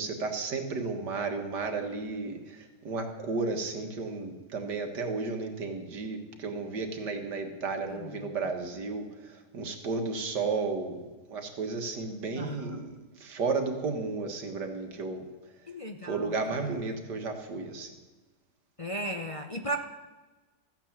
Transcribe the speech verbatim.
Você está sempre no mar, e o mar ali, uma cor assim que eu também até hoje eu não entendi, porque eu não vi aqui na, na Itália, não vi no Brasil, uns pôr do sol, umas coisas assim bem Aham. fora do comum assim para mim, que eu Que foi o legal, lugar mais cara. bonito que eu já fui assim. É, e para